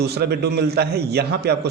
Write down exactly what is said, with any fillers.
दूसरा बेडरूम मिलता है। यहाँ पे आपको